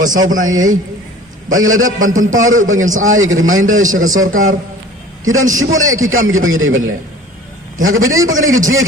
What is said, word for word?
Pasaw pa na iya. Bang iladat ban penparu bang sai ke reminder syaka sarkar kidan shibone ki kam ki bang ide benle. Tiha ke bidai bang ni